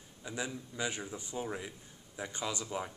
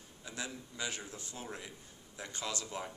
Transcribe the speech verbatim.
and then measure the flow rate that caused the block